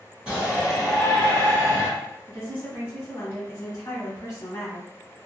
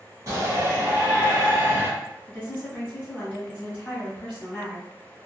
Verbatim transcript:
This also brings me to London is an entirely personal matter.